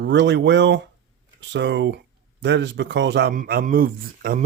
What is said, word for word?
really well. So that is because I, I moved I moved